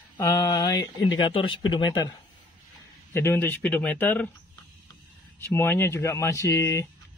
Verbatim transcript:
uh, indikator speedometer. Jadi untuk speedometer semuanya juga masih